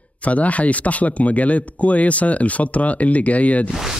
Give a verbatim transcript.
فده هيفتح لك مجالات كويسة الفترة اللي جاية دي.